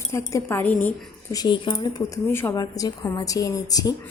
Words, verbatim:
থাকতে পারিনি, তো সেই কারণে প্রথমেই সবার কাছে ক্ষমা চেয়ে নিচ্ছি।